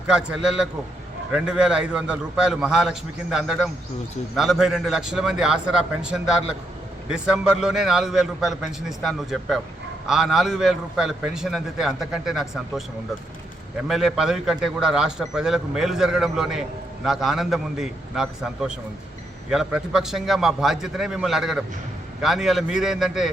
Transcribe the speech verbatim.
ఇంకా చెల్లెళ్లకు రెండు వేల ఐదు వందల రూపాయలు మహాలక్ష్మి కింద అందడం, నలభై రెండు లక్షల మంది ఆసరా పెన్షన్దారులకు డిసెంబర్లోనే నాలుగు వేల రూపాయల పెన్షన్ ఇస్తాను నువ్వు చెప్పావు. ఆ నాలుగు వేల రూపాయల పెన్షన్ అందితే అంతకంటే నాకు సంతోషం ఉండదు. ఎమ్మెల్యే పదవి కంటే కూడా రాష్ట్ర ప్రజలకు మేలు జరగడంలోనే నాకు ఆనందం ఉంది, నాకు సంతోషం ఉంది. ఇలా ప్రతిపక్షంగా మా బాధ్యతనే మిమ్మల్ని అడగడం, కానీ ఇలా మీరేందంటే